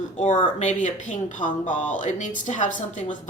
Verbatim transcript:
or maybe a ping pong ball. It needs to have something with